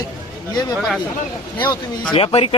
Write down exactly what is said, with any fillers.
व्यापारी